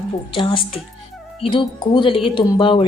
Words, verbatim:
ಜಾಸ್ತಿ. ಇದು ಕೂದಲಿಗೆ ತುಂಬ ಒಳ್ಳೆಯದು.